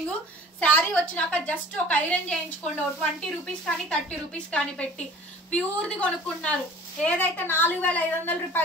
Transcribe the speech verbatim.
శారీ వచ్చినాక జస్ట్ ఒక ఐరన్ చేయించుకోండి, ట్వంటీ రూపీస్ కానీ థర్టీ రూపీస్ కానీ పెట్టి ప్యూర్ది కొనుక్కున్నారు. ఏదైతే నాలుగు వేల ఐదు వందల రూపాయలు